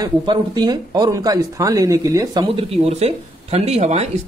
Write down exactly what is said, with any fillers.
ऊपर उठती हैं और उनका स्थान लेने के लिए समुद्र की ओर से ठंडी हवाएं इस